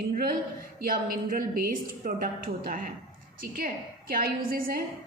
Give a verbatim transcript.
Mineral या mineral based product होता है। ठीक है, क्या यूजेस हैं?